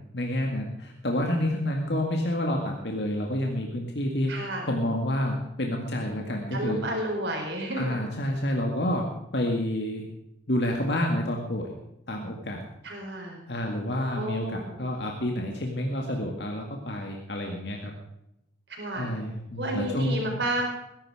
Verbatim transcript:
ในแง่นั้น แต่ว่าทั้งนี้ทั้งนั้นก็ไม่ใช่ว่าเราตัดไปเลย เราก็ยังมีพื้นที่ที่ค่ผะ มมองว่าเป็นน้ำใจแล้วกัน ก็คอารือ มณ์อร่วย อา ใช่ ๆ เราก็ไปดูแลเขาบ้างในตอนป่วยตามโอกาส ค่ะ อา หรือว่าโอ้ มีโอกาสก็ อ่า ปีไหนเชงเม้งเราสะดวก อา เราก็ไป อะไรอย่างเงี้ยครับ ค่ะ ใช่ โอ้ อันนเหมือนี้ดนช่วง ีมาก ๆ